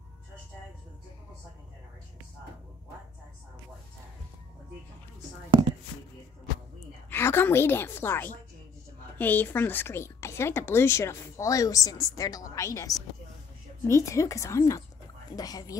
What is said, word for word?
Trash tags with typical second generation style with black text on a white tag, but the accompanying sign tag deviated from what we know. How come we didn't fly? Hey, from the screen. I feel like the Blues should have flew since they're the lightest. Me too, because I'm not the heaviest.